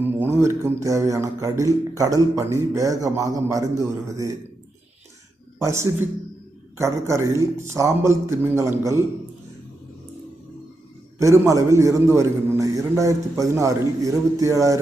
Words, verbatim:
உணவிற்கும் தேவையான கடல் கடல் பனி வேகமாக மறைந்து வருவது. பசிபிக் கடற்கரையில் சாம்பல் திமிங்கலங்கள் பெருமளவில் இருந்து வருகின்றன. இரண்டாயிரத்தி பதினாறில் இருபத்தி ஏழாயிரம்